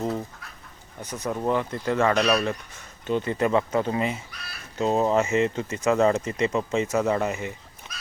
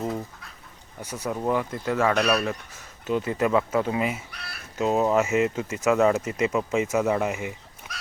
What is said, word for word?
असं सर्व तिथे झाडं लावलेत. तो तिथे बघता तुम्ही, तो आहे तुतीचा झाड, तिथे पपईचा झाड आहे.